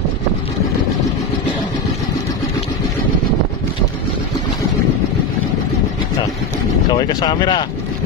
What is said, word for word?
Nah, kaway ka sa camera.